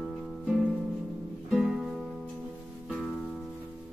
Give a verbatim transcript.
(no speech)